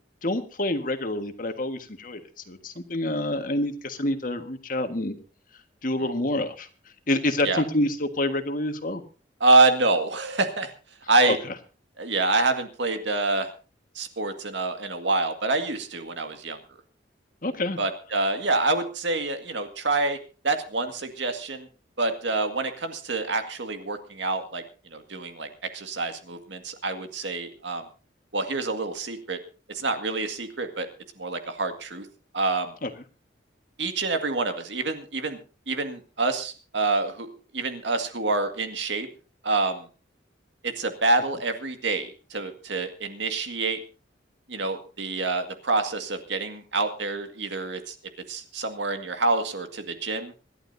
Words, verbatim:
don't play regularly, but I've always enjoyed it. So it's something uh, I need, guess I need to reach out and do a little more of. Is, is that yeah. something you still play regularly as well? Uh, no. I okay. yeah, I haven't played uh, sports in a in a while, but I used to when I was younger. Okay. But uh, yeah, I would say you know try. That's one suggestion. But uh, when it comes to actually working out, like you know doing like exercise movements, I would say, um, well, here's a little secret. It's not really a secret, but it's more like a hard truth. Um, okay. Each and every one of us, even even even us, uh, who even us who are in shape, um, it's a battle every day to to initiate, you know, the uh, the process of getting out there. Either it's if it's somewhere in your house or to the gym.